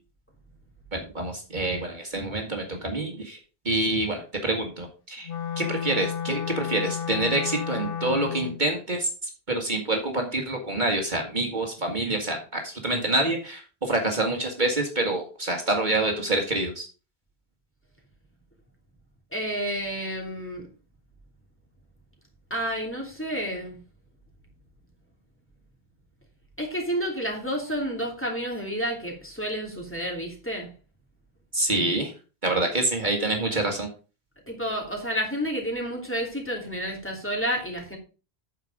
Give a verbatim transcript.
Bueno, vamos, eh, bueno, en este momento me toca a mí. Y bueno, te pregunto, ¿qué prefieres? ¿Qué, qué prefieres? ¿Tener éxito en todo lo que intentes, pero sin poder compartirlo con nadie? O sea, amigos, familia, o sea, absolutamente nadie. ¿O fracasar muchas veces, pero, o sea, estar rodeado de tus seres queridos? Em, ay, no sé. Es que siento que las dos son dos caminos de vida que suelen suceder, ¿viste? Sí, la verdad que sí, ahí tenés mucha razón. Tipo, o sea, la gente que tiene mucho éxito en general está sola y la gente